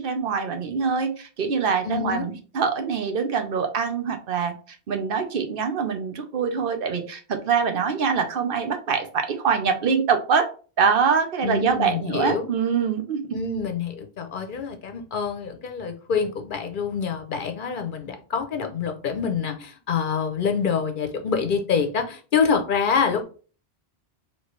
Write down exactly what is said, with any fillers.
ra ngoài và nghỉ ngơi, kiểu như là, ra Ừm ngoài mình hít hứm. thở nè, đến gần đồ ăn hoặc là mình nói chuyện ngắn và mình rút lui thôi. Tại vì thật ra mà nói nha là không ai bắt bạn phải hòa nhập liên tục á. Đó, cái này là do Ừm, bạn mình nữa. hiểu. Ừm. Ừm, mình hiểu. Trời ơi, rất là cảm ơn những cái lời khuyên của bạn luôn, nhờ bạn á là mình đã có cái động lực để mình, à, ờ, lên đồ và chuẩn bị đi tiệc đó, chứ thật ra á lúc